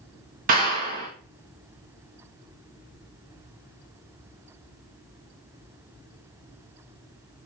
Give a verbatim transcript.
(no speech)